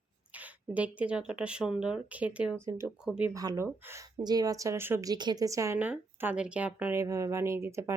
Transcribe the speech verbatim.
দেখতে যতটা সুন্দর, খেতেও কিন্তু খুবই ভালো। যে বাচ্চারা সবজি খেতে চায় না তাদেরকে আপনারা এভাবে বানিয়ে দিতে পারেন।